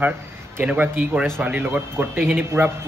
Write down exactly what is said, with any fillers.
কেনেকুৱা কি কৰে ছোৱালীৰ লগত গোটেইখিনি পুৰা